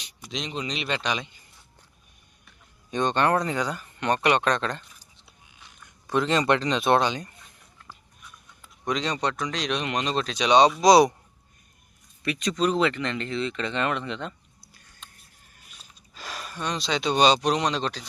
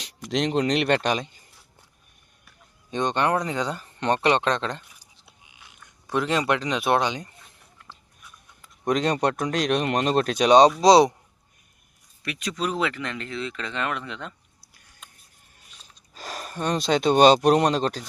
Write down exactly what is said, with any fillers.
దీనికి కూడా నీళ్ళు పెట్టాలి. ఇగో కనబడింది కదా మొక్కలు అక్కడక్కడ. పురుగేం పట్టిందో చూడాలి. పురుగేం పట్టుంటే ఈరోజు మందు కొట్టించాలి. అబ్బో పిచ్చి పురుగు పట్టిందండి. ఇది ఇక్కడ కనబడుతుంది కదా. అయితే పురుగు మందు కొట్టించాలి.